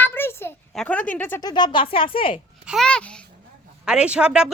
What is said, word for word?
এখনো তিনটা চারটা ডাব গাছে আছে? হ্যাঁ। আর এই সব ডাব